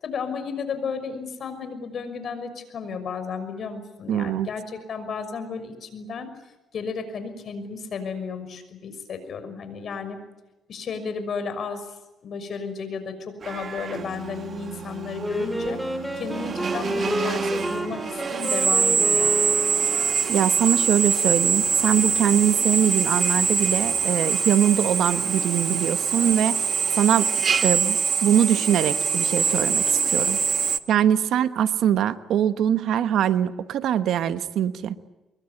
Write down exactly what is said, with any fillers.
Tabii ama yine de, böyle, insan, hani, bu döngüden de çıkamıyor bazen, biliyor musun? Yani, Evet. gerçekten bazen, böyle, içimden gelerek, hani, kendimi sevemiyormuş gibi hissediyorum. Hani, yani, bir şeyleri, böyle, az başarınca ya da çok daha, böyle, benden iyi insanları görünce kendimi içimden, böyle, yetersiz bulma hissine devam ediyor. Ya, sana şöyle söyleyeyim, sen bu kendini sevmediğin anlarda bile, eee, yanında olan biriyim biliyorsun ve sana, eee, bunu düşünerek bir şey söylemek istiyorum. Yani sen aslında olduğun her hâlinle o kadar değerlisin ki.